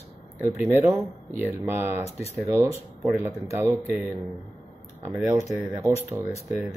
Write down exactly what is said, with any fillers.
El primero, y el más triste de todos, por el atentado que en, a mediados de, de agosto de este, de